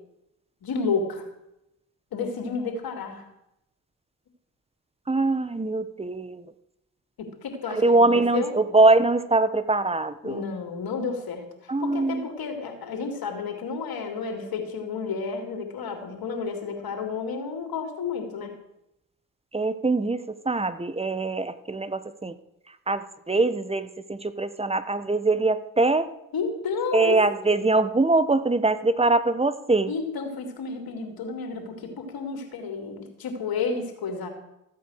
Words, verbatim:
de louca. Eu decidi me declarar. Ai, meu Deus. E por que que tu acha que o homem não, o boy não estava preparado? Não, não deu certo. Porque até porque a gente sabe, né, que não é, não é de feitio mulher se declarar, porque quando a mulher se declara, o homem não gosta muito, né? É, tem disso, sabe? É aquele negócio assim, às vezes ele se sentiu pressionado, às vezes ele até, então, é, às vezes em alguma oportunidade se declarar para você. Então, foi isso que eu me arrependi de toda a minha vida, porque, porque eu não esperei ele. Tipo, ele se coisar.